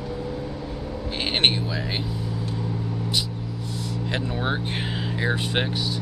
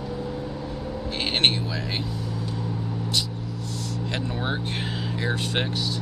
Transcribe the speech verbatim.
Anyway, heading to work, air's fixed.